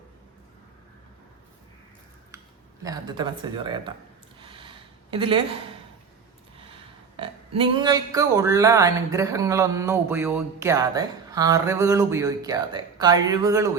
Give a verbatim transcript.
അല്ല, ആദ്യത്തെ മെസ്സേജ് പറയട്ടെ. ഇതിൽ നിങ്ങൾക്ക് ഉള്ള അനുഗ്രഹങ്ങളൊന്നും ഉപയോഗിക്കാതെ, അറിവുകൾ ഉപയോഗിക്കാതെ, കഴിവുകൾ